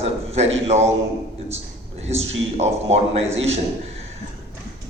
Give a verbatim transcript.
A very long it's history of modernization.